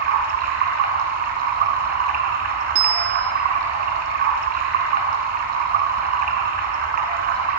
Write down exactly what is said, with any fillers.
(no speech)